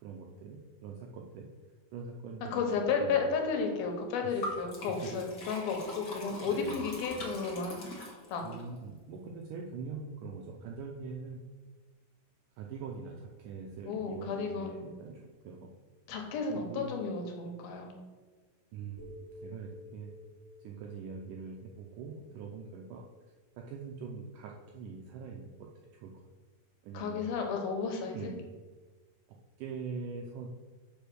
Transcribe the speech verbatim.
아, 그거 제가 빼, 빼, 빼드릴게요. 그거 빼드릴게요. 그거 없어요. 그런 거 없어. 그거 어디픽이 게임으로만 딱. 음. 뭐 근데 제일 중요한 건 그런 거죠. 반절기에는 가디건이나 자켓을 오, 입으시는 게 가디건. 일단 좋고요. 자켓은 어떤 종류가 좋을까요? 음, 제가 이렇게 지금까지 이야기를 해보고 들어본 결과 자켓은 좀 각이 살아있는 것들이 좋을 것 같아요. 각이 왜냐면 살아, 맞아, 오버사이즈? 네, 어깨선